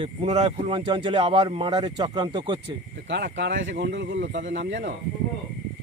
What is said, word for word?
পুনরায় ফুলবাঞ্চা অঞ্চলে আবার মার্ডারের চক্রান্ত করছে। কারা কারা এসে গন্ডগোল করলো তাদের নাম জানো?